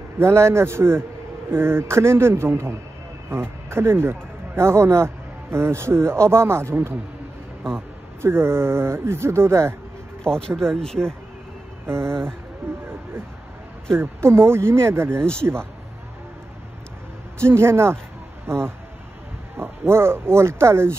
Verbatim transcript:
原来呢是呃克林顿总统啊，克林顿，然后呢呃是奥巴马总统啊，这个一直都在保持着一些呃这个不谋一面的联系吧。今天呢啊啊我我带了一些